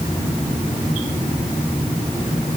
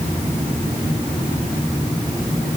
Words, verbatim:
(no speech)